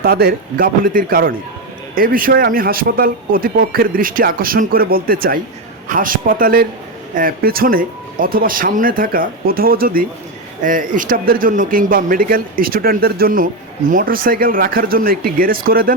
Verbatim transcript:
তাদের গাফিলতির কারণে। এ বিষয়ে আমি হাসপাতাল কর্তৃপক্ষের দৃষ্টি আকর্ষণ করে বলতে চাই, হাসপাতালের পেছনে অথবা সামনে থাকা কোথাও যদি স্টাফদের জন্য কিংবা মেডিকেল স্টুডেন্টদের জন্য মোটরসাইকেল রাখার জন্য একটি গ্যারেজ করে দেন